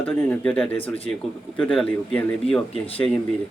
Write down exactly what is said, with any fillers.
တော့ညညပြောတတ်တယ်ဆိုလို့ရှိရင်ကိုပြောတတ်တာလေးကိုပြန်လည်ပြီးတော့ပြန် share ရင်းပေးတယ်